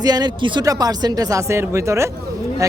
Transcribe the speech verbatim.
জিয়ানের কিছুটা পার্সেন্টেজ আছে এর ভিতরে,